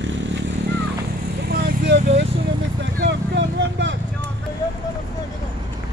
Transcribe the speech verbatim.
Come on, Xavier, you shouldn't miss that. Come, come, run back.